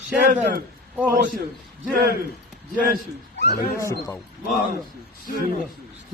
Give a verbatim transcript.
siedem, osiem, dziewięć, dziesięć, jedenaście, dwanaście, trzynaście,